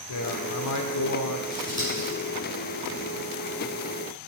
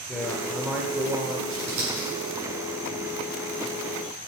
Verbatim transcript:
Yeah, remind you